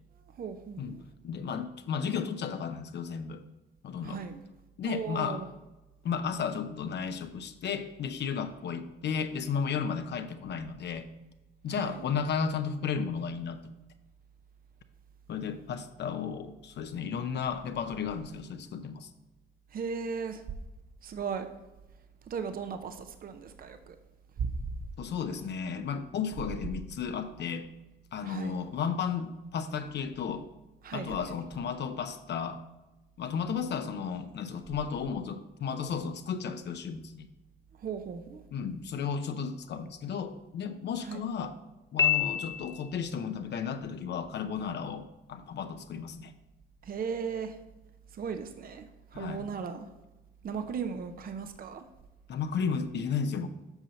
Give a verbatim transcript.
ほうほうん。で、まあ、まあ、授業取っちゃったからなんですけど、全部。ほとんう。はど。い。で、まあ、おー。まあ、朝ちょっと内職して、で、昼学校行って、で、そのまま夜まで帰ってこないので、じゃあ、はい。お腹がちゃんと膨れるものがいいなと思って。それで、パスタを、そうですね、いろんなレパートリーがあるんですけど、それ作ってます。へえ、すごい。例えばどんなパスタ作るんですか、よく。そうですね。まあ、大きく分けてみっつあって、あはい。の、ワンパンパスタ系と、あはいとはそのはい。トマトパスタ。まあ、トマトパスタはその、なんですか、トマトをもうちょトマトソースを作っちゃうんですけど、週末に。ほうほうほうん、それをちょっとずつ使うんですけど、で、もしう。はい。くは、まあ、あの、ちょっとこってりしたもの食べたいなって時は、カルボナーラをあのパパッと作りますね。へえ、すごいですね。カルはい。ボナーラ。生クリーム買いますか？生クリーム入れないんですよ、僕。